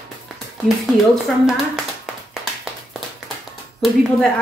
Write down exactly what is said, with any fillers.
you've healed from that. For people that